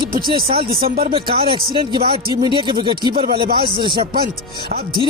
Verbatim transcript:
पिछले साल दिसंबर में कार एक्सीडेंट के बाद टीम इंडिया के विकेटकीपर बल्लेबाज ऋषभ पंत अब धीरे